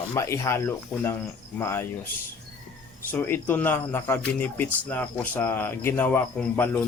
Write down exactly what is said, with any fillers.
maihalo ko ng maayos. So ito na, naka-benefits na ako sa ginawa kong balon.